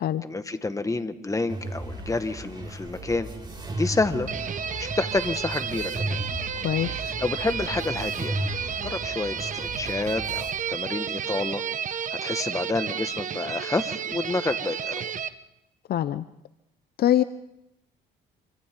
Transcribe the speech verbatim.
حلو. كمان في تمارين بلانك أو الجري في الم في المكان، دي سهلة مش بتحتاج مساحة كبيرة كمان. كويس. لو بتحب الحاجة الهادية جرب شوية استرتشات أو تمارين إطالة، هتحس بعدها إن جسمك بقى أخف ودماغك بقت أروق. فعلًا. طيب